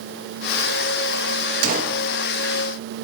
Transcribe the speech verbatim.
(no speech)